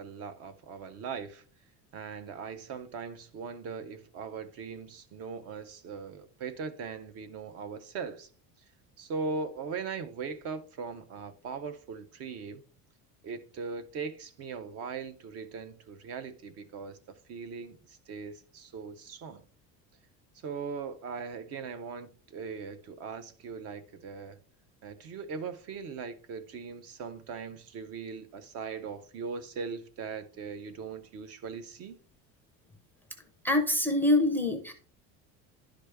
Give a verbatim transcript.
la- of our life. And I sometimes wonder if our dreams know us uh, better than we know ourselves. So when I wake up from a powerful dream, it uh, takes me a while to return to reality because the feeling stays so strong. So I again I want uh, to ask you like the uh, do you ever feel like uh, dreams sometimes reveal a side of yourself that uh, you don't usually see? Absolutely.